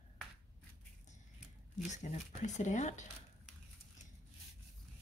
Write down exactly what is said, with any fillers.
I'm just going to press it out